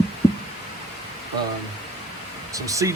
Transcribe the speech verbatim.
um, some C